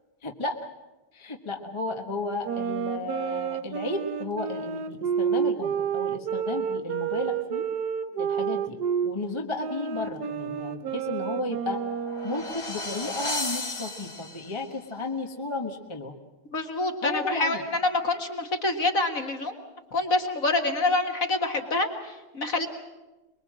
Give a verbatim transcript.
لأ، لأ هو هو ال العيب هو ال الاستخدام الأوفر أو الاستخدام ال المُبالغ فيه للحاجات دي، والنزول بقى بيه برّه كمان، يعني بحيث إن هو يبقى مُلفِت بطريقة مش لطيفة، بيعكس عني صورة مش حلوة. مضبوط، أنا فهو باحاول إن أنا ما أكونش مُلفتة زيادة عن اللزوم، أكون بس مجرد إن أنا باعمل حاجة باحبها، ما اخل